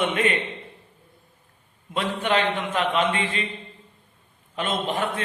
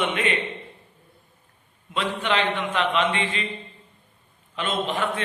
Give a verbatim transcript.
ಬಂಧಿತರಾಗಿದ್ದಂಥ ಗಾಂಧೀಜಿ, ಹಲವು ಭಾರತೀಯ